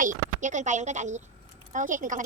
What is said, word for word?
เยอะเกินไปมันก็จะอันนี้โอเคหนึ่งกล่อง